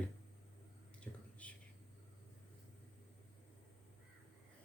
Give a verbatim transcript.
Hoşçakalın.